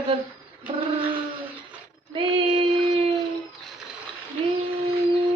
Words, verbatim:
Bye.